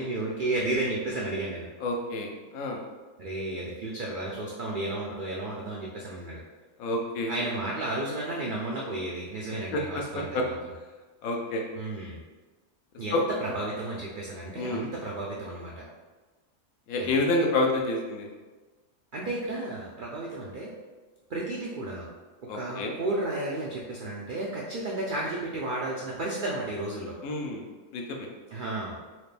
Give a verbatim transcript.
ఎవడికి అది ఇది అని చెప్పేసని అడిగాను నేను. ఓకే. ఆ! "అరేయ్! అది ఫ్యూచర్ రా చూస్తా ఉండు ఎలా ఉంటదో, ఎలా ఉంటదో" అని చెప్పేసి అన్నాడు. ఓకే. ఆయన మాటలు ఆ రోజునన్నా నేను నమ్మున్నా పోయేది. నిజమేనండి వాస్తవానికి అది మాత్రం. ఓకే. హ్మ్. సో ఎంత ప్రభావితం అని చెప్పేసనంటే హ్మ్. అంత ప్రభావితం అన్నమాట. ఏ ఏ అది. విధంగా ప్రభావితం చేసింది? అంటే ఇక్కడ ప్రభావితం అంటే ప్రతీది కూడాను. ఒక ఓకే. కోడ్ రాయాలి అని చెప్పేసనంటే ఖచ్చితంగా చాట్‌జీపీటీ వాడాల్సిన పరిస్థితన్నమాట ఈ రోజుల్లో. హ్మ్. నిజమే. ఆ!